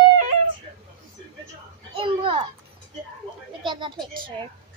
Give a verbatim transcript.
And look, look at the picture.